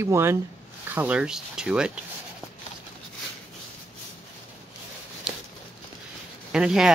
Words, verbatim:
One colors to it, and it has